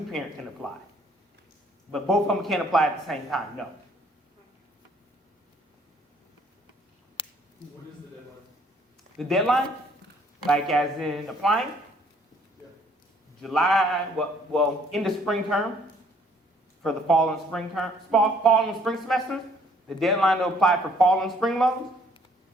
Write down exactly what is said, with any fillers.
parent can apply. But both of them can't apply at the same time, no. What is the deadline? The deadline? Like as in applying? Yeah. July, well, well, in the spring term, for the fall and spring term, fall and spring semesters, the deadline to apply for fall and spring loans